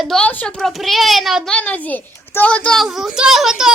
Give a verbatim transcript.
довше пропригає на одній нозі. Хто готов? Хто готов?